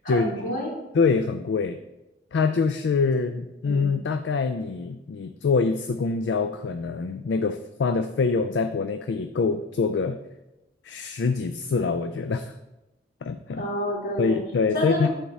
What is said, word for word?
就很贵。对，很贵。它就是嗯，大概你你坐一次公交，可能那个花的费用在国内可以够坐个十几次了，我觉得。哦，所以对，对，所以它。